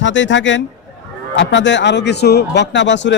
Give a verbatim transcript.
সাথেই থাকেন, আপনাদের আরো কিছু বকনা বাছুর